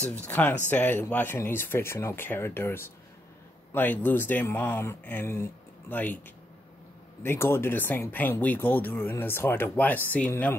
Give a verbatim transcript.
It's kind of sad watching these fictional characters like lose their mom, and like they go through the same pain we go through, and it's hard to watch seeing them